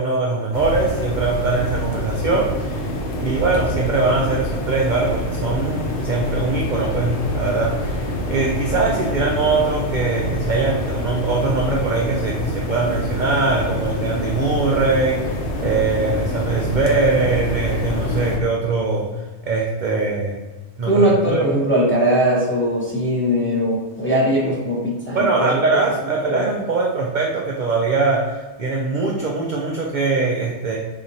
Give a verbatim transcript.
uno de los mejores, siempre va a estar en esa conversación y bueno, siempre van a ser esos tres, ¿vale? Porque son siempre un ícono, pues, la verdad. Eh, quizás existirán otros que, que se hayan, otros nombres por ahí que se, que se puedan mencionar, como el de Andy Murray, eh, Samuel Zverev, de, de no sé qué otro, este... No, un actor, por ejemplo, Alcaraz o Sinner o ya viejos como Pizza. Bueno, Alcaraz, Alcaraz es un joven prospecto que todavía tiene mucho, mucho, mucho que... Este,